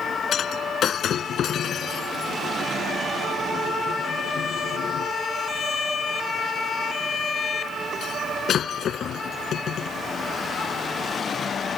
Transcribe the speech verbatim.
(no speech)